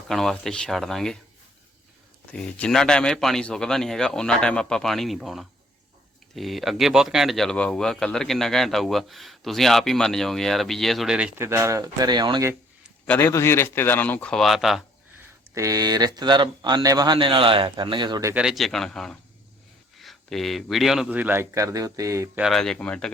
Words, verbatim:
ਪੱਕਣ ਵਾਸਤੇ ਛੱਡ ਦਾਂਗੇ। ਤੇ ਜਿੰਨਾ ਟਾਈਮ ਇਹ ਪਾਣੀ ਸੁੱਕਦਾ ਨਹੀਂ ਹੈਗਾ ਉਹਨਾਂ ਟਾਈਮ ਆਪਾਂ ਪਾਣੀ ਨਹੀਂ ਪਾਉਣਾ। ਤੇ ਅੱਗੇ ਬਹੁਤ ਘੈਂਟ ਜਲਵਾ ਹੋਊਗਾ, ਕਲਰ ਕਿੰਨਾ ਘੈਂਟ ਆਊਗਾ, ਤੁਸੀਂ ਆਪ ਹੀ ਮੰਨ ਜਾਓਗੇ ਯਾਰ ਵੀ ਜੇ ਤੁਹਾਡੇ ਰਿਸ਼ਤੇਦਾਰ ਘਰੇ ਆਉਣਗੇ। ਕਦੇ ਤੁਸੀਂ ਰਿਸ਼ਤੇਦਾਰਾਂ ਨੂੰ ਖਵਾਤਾ ਤੇ ਰਿਸ਼ਤੇਦਾਰ ਆਨੇ ਬਹਾਨੇ ਨਾਲ ਆਇਆ ਕਰਨਗੇ ਤੁਹਾਡੇ ਘਰੇ ਚਿਕਨ ਖਾਣ। ਤੇ ਵੀਡੀਓ ਨੂੰ ਤੁਸੀਂ ਲਾਈਕ ਕਰ ਦਿਓ ਤੇ ਪਿਆਰਾ ਜਿਹਾ ਕਮੈਂਟ